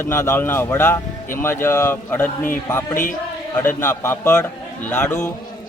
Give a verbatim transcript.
અડદના દાળના વડા તેમજ અડદની પાપડી, અડદના પાપડ, લાડુ